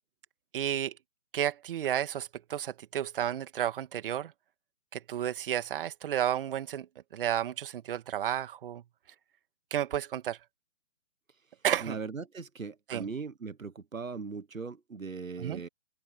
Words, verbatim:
¿Y qué actividades o aspectos a ti te gustaban del trabajo anterior que tú decías: "Ah, esto le daba un buen sen le daba mucho sentido al trabajo"? ¿Qué me puedes contar? La verdad es que a Sí. mí me preocupaba mucho Ujú. de